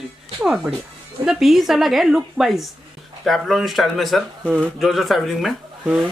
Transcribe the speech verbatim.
बहुत बढ़िया, मतलब पीस अलग है लुक वाइज, टैपलॉन स्टाइल में सर, जॉर्जेट फैब्रिक में।